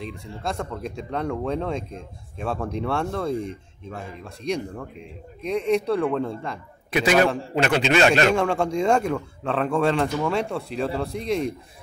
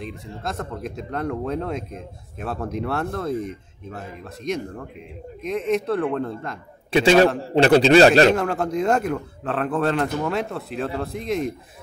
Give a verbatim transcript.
seguir haciendo casa, porque este plan lo bueno es que, que va continuando y, y, va, y va siguiendo, ¿no? Que, que esto es lo bueno del plan. Que, que tenga van, una continuidad, que claro. Que tenga una continuidad, que lo, lo arrancó Berna en su momento, Sirioto lo sigue y...